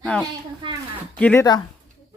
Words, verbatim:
ข้างๆอ่ะกี่ลิตรอ่ะ